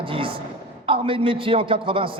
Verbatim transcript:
dix. Armée de métier en quatre-vingt-cinq.